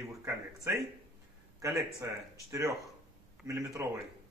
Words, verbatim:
коллекций. Коллекция четырёхмиллиметровой